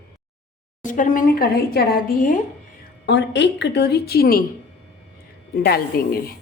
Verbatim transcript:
इस पर मैंने कढ़ाई चढ़ा दी है और एक कटोरी चीनी डाल देंगे।